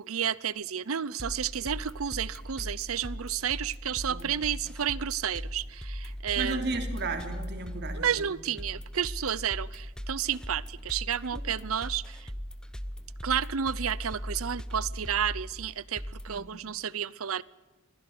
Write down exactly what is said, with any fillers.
O guia até dizia, não, se vocês quiserem recusem, recusem, sejam grosseiros, porque eles só aprendem se forem grosseiros. Mas não tinhas coragem, não tinham coragem. Mas não tinha, porque as pessoas eram tão simpáticas, chegavam ao pé de nós. Claro que não havia aquela coisa, olha, posso tirar e assim, até porque alguns não sabiam falar